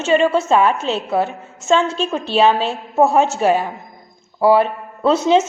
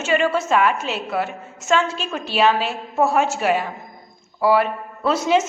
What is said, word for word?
चोरों को साथ लेकर संत की कुटिया में पहुंच गया और उसने